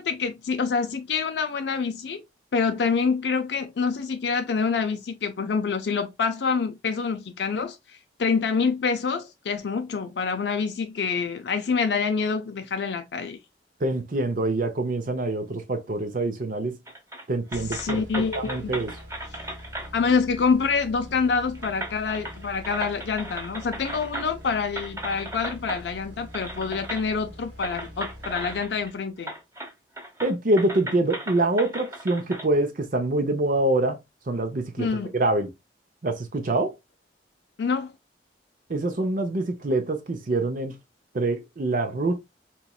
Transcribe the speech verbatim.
Fíjate que sí, o sea, sí quiero una buena bici, pero también creo que no sé si quiera tener una bici que, por ejemplo, si lo paso a pesos mexicanos, treinta mil pesos ya es mucho para una bici que ahí sí me daría miedo dejarla en la calle. Te entiendo, ahí ya comienzan ahí otros factores adicionales. Te entiendo Sí, perfectamente eso. a menos que compre dos candados para cada, para cada llanta, ¿no? O sea, tengo uno para el, para el cuadro y para la llanta, pero podría tener otro para, ot- para la llanta de enfrente. Te entiendo, te entiendo. La otra opción que puedes, que están muy de moda ahora, son las bicicletas de Mm, gravel. ¿Las has escuchado? no. Esas son unas bicicletas que hicieron entre la Route